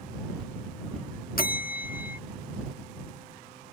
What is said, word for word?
(no speech)